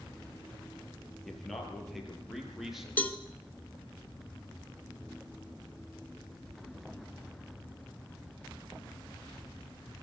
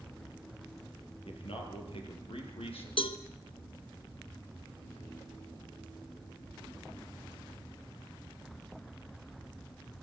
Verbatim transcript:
If not, we'll take a brief recess.